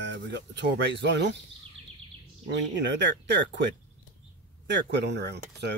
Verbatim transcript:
Uh, we got the Torbates vinyl. I mean, you know, they're they're a quid. They're a quid on their own. So